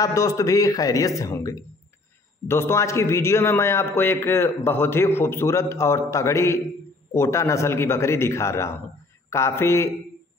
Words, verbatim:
आप दोस्त भी खैरियत से होंगे। दोस्तों आज की वीडियो में मैं आपको एक बहुत ही खूबसूरत और तगड़ी कोटा नस्ल की बकरी दिखा रहा हूँ। काफ़ी